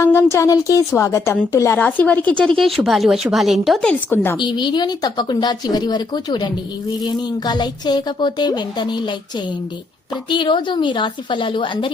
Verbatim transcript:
పంచాంగం ఛానల్ కి స్వాగతం. తుల రాశి వారికి జరిగే శుభాలు అశుభాలేంటో తెలుసుకుందాం. ఈ వీడియోని తప్పకుండా చివరి వరకు చూడండి. ఈ వీడియోని ఇంకా లైక్ చేయకపోతే వెంటనే లైక్ చేయండి. ప్రతిరోజు మీ రాశి ఫలాలు అందరి